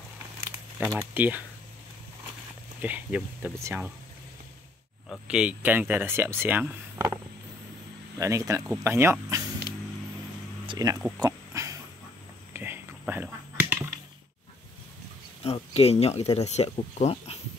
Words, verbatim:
Dah mati lah. Okey, jom kita bersiang dulu. Okey, ikan kita dah siap bersiang. Dan ni kita nak kupas nyok. So, nak kukok. Okey, kupas dulu. Okey, nyok kita dah siap kukok.